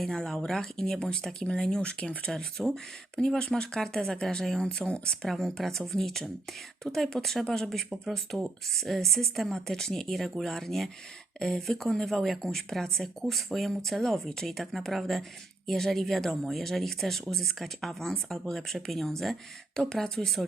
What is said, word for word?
na laurach i nie bądź takim leniuszkiem w czerwcu, ponieważ masz kartę zagrażającą sprawom pracowniczym. Tutaj potrzeba, żebyś po prostu systematycznie i regularnie wykonywał jakąś pracę ku swojemu celowi, czyli tak naprawdę jeżeli wiadomo, jeżeli chcesz uzyskać awans albo lepsze pieniądze, to pracuj solidnie.